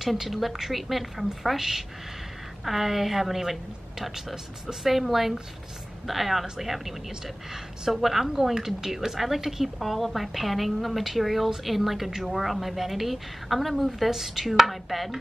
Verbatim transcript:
tinted lip treatment from Fresh. I haven't even touched this. It's the same length. I honestly haven't even used it. So what I'm going to do is I like to keep all of my panning materials in like a drawer on my vanity. I'm gonna move this to my bed